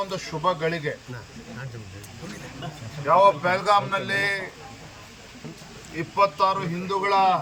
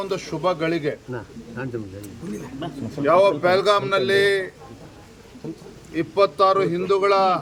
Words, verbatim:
ಒಂದು ಶುಭ ಗಳಿಗೆ ಯಾವ ಬೆಳಗಾಂನಲ್ಲಿ ಇಪ್ಪತ್ತಾರು ಹಿಂದೂಗಳ